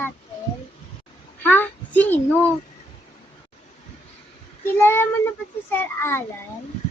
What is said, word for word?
Ha? Sino? Kilala mo na ba si Sir Alan?